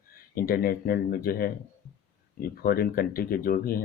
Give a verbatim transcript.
international में जो है फॉरेन कंट्री के जो भी हैं